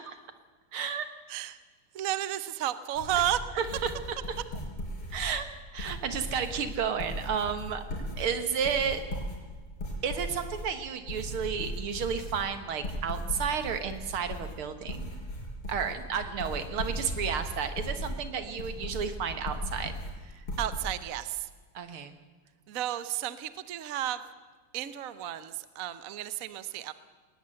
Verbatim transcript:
None of this is helpful, huh? I just gotta keep going. Um, is it is it something that you usually usually find like outside or inside of a building? Or uh, no, wait. Let me just re-ask that. Is it something that you would usually find outside? Outside, yes. Okay. Though some people do have indoor ones. Um, I'm gonna say mostly out.